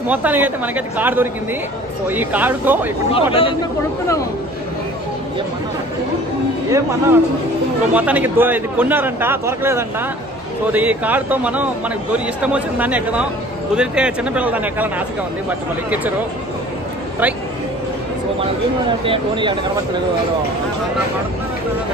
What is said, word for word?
మొత్తానికి అయితే మనకైతే కార్ దొరికింది. సో ఈ కారుతో కొనుక్కున్నాము ఏమన్నా. సో మొత్తానికి ఇది కొన్నారంట, దొరకలేదంట. సో ఈ కారుతో మనం మనకు దొరికి ఇష్టం వచ్చిన దాన్ని ఎక్కదాం. కుదిరితే చిన్నపిల్లలు దాన్ని ఎక్కాలని ఆశగా ఉంది, బట్ వాళ్ళు ఎక్కించరు. ట్రై. సో మన వీడియో అంటే టోనీ అక్కడ కనబడలేదు.